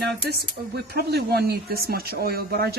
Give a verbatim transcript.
Now this, we probably won't need this much oil, but I just